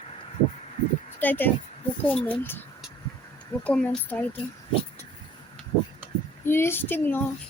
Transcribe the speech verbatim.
Дайте в комент. В комент ставте. І стігнав.